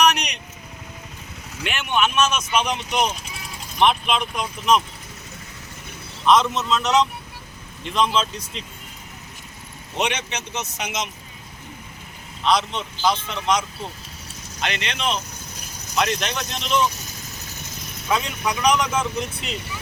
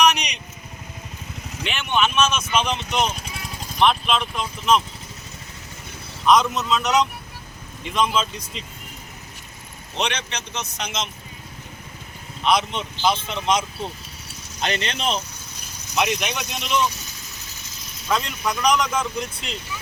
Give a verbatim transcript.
అని మేము అనుమానాస్పదంతో మాట్లాడుతూ ఉంటున్నాం. ఆరుమూరు మండలం, నిజామాబాద్ డిస్టిక్, ఓరే పెంతకోస్తు సంఘం, ఆర్మూర్ పాస్టర్ మార్కు అని నేను మరి దైవజనులు ప్రవీణ్ పగడాల గారి గురించి